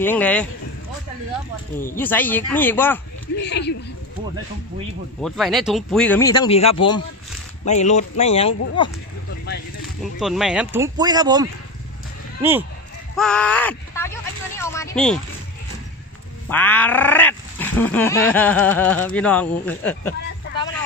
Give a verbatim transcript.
ยังไงนี่ยืดใส่อีกมีอีกบ่พูดในถุงปุ๋ยพูดพูดไว้ในถุงปุ๋ยก็มีทั้งผีครับผมไม่ลดไม่ยังปุ๊บต้นไม้น้ำถุงปุ๋ยครับผมนี่ปาดนี่ปลาแรดพี่น้อง